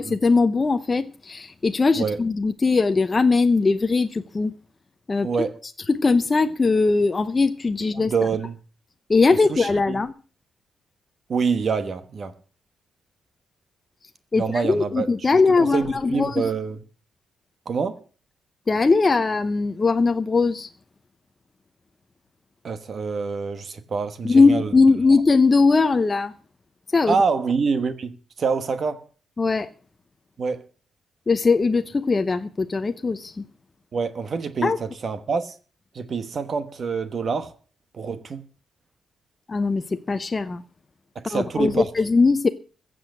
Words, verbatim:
C'est tellement bon en fait. Et tu vois, j'ai trop Ouais, envie de goûter euh, les ramen, les vrais du coup. Euh, plein de ouais, petits trucs comme ça que, en vrai, tu te dis, je laisse ça. udon, Et il y le avait du halal, sushi. hein. Oui, il y a, il y a, il y a. Il y Et t'es en a, il y allé, en a. Bah, t'es je, je allé te à conseille de Warner suivre. Bros. euh, Comment? T'es allé à euh, Warner Bros. Euh, ça, euh, je sais pas, ça me dit rien Ni- de, Ni- de nom. Nintendo World là. Ça aussi. Ah oui, oui, oui. C'était à Osaka? Ouais. Ouais, Le- C'est le truc où il y avait Harry Potter et tout aussi. ouais. En fait, j'ai payé, ça, c'est un pass. J'ai payé cinquante dollars pour tout. Ah non, mais c'est pas cher, hein. Par Accès à tous rapport les aux parcs. États-Unis, c'est